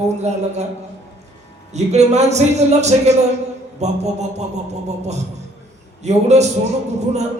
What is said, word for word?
होऊन राहिलं का? इकडे माणसाचं लक्ष गेलं, बाप्पा बाप्पा बाप्पा बाप्पा एवढं सोनं कुठून